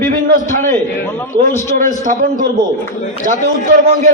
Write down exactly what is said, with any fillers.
বিভিন্ন স্থানে cold storage স্থাপন করব যাতে উত্তরবঙ্গের